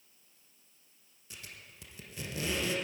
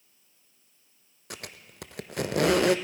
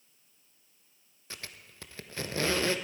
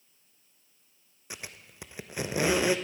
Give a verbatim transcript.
(no speech)